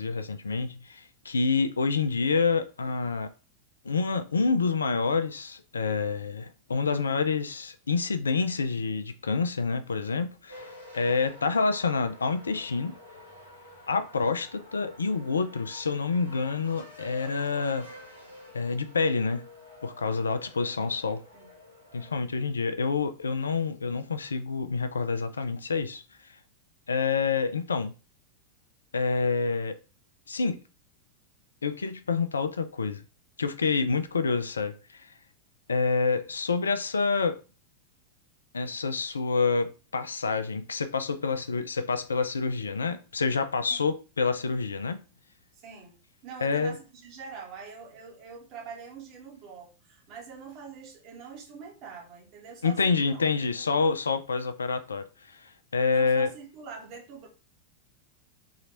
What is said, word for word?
recentemente, que hoje em dia a, uma, um dos maiores, é, uma das maiores incidências de, de câncer, né, por exemplo, está é, relacionado ao intestino, à próstata, e o outro, se eu não me engano, era é, de pele, né, por causa da alta exposição ao sol, principalmente hoje em dia. Eu, eu, não, eu não consigo me recordar exatamente se é isso. É, então, é, sim, eu queria te perguntar outra coisa, que eu fiquei muito curioso, sério, é, sobre essa, essa sua passagem, que você passou pela cirurgia, você passa pela cirurgia, né? Você já passou pela cirurgia, né? Sim. Não, eu tô na É, cirurgia geral. Aí eu, eu, eu trabalhei uns dias no bloco, mas eu não fazia, instru- eu não instrumentava, entendeu? Só entendi, circulava. entendi, só, o- só o pós-operatório. Não, só É, circulava dentro do bloco.